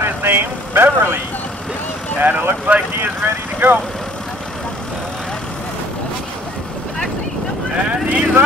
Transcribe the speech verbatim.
His name, Beverly, and it looks like he is ready to go. And he's